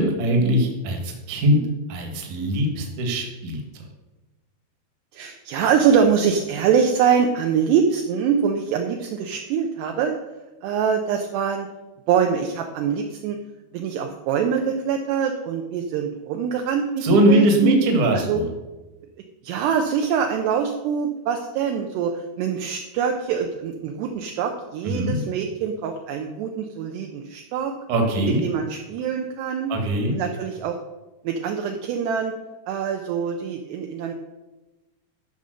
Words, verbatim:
Eigentlich als Kind als liebstes Spielzeug? Ja, also da muss ich ehrlich sein, am liebsten womit ich am liebsten gespielt habe, äh, das waren Bäume. Ich habe am liebsten bin ich auf Bäume geklettert und wir sind rumgerannt wie So 'n wildes Blöden. Mädchen warst Also, du? ja, sicher, ein Lausbub, was denn? So mit'm Stöckchen und 'n guten Stock. Jedes Mhm. Mädchen braucht einen guten, soliden Stock, mit Okay. dem man spielen kann und Okay. natürlich auch mit anderen Kindern, äh, so die in in ein